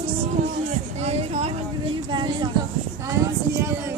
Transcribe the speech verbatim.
Yeah, I'm talking to you back.